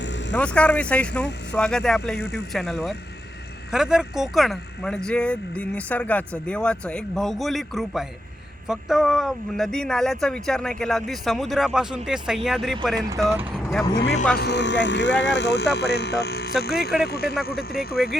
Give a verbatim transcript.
नमस्कार, मी सहिष्णू. स्वागत आहे आपल्या यूट्यूब चॅनलवर. खरं तर कोकण म्हणजे निसर्गाचं, देवाचं एक भौगोलिक रूप आहे. फक्त नदी नाल्याचा विचार नाही केला, अगदी समुद्रापासून ते सह्याद्रीपर्यंत, या भूमीपासून या हिरव्यागार गवतापर्यंत सगळीकडे कुठे ना कुठेतरी एक वेगळी